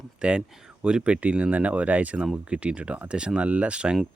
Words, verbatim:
തേൻ ഒരു പെട്ടിയിൽ നിന്ന് തന്നെ ഒരാഴ്ച നമുക്ക് കിട്ടിയിട്ട് കേട്ടോ. അത്യാവശ്യം നല്ല സ്ട്രെങ്ത്